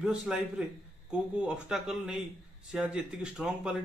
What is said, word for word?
previous life रे को को ऑब्स्टैकल नहीं से आज एतिक स्ट्रांग